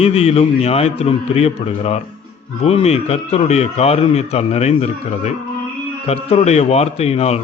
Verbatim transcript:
நீதியிலும் நியாயத்திலும் பிரியப்படுகிறார். பூமி கர்த்தருடைய காருண்யத்தால் நிறைந்திருக்கிறது. கர்த்தருடைய வார்த்தையினால்